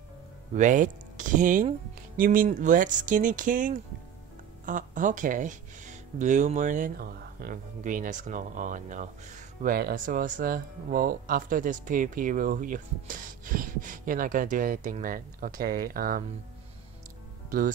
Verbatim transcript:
Wet king? You mean wet skinny king? Uh, okay. Blue more than oh, green as snow. Oh no. Red as rosa. Well, after this PvP rule, you you're not gonna do anything, man. Okay. Um. Blue